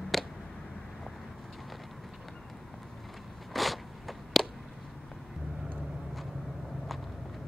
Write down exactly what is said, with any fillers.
(no speech)